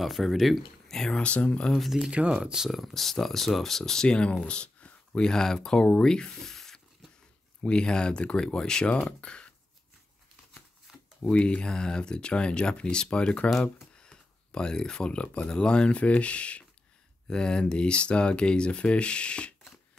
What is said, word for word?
Without further ado, here are some of the cards. So let's start this off. So sea animals, we have coral reef, we have the great white shark, we have the giant Japanese spider crab, by followed up by the lionfish, then the stargazer fish,